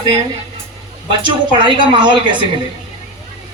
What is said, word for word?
हैं, बच्चों को पढ़ाई का माहौल कैसे मिले।